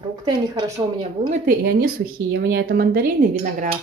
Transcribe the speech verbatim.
Фрукты, они хорошо у меня вымыты, и они сухие. У меня это мандарины и виноград.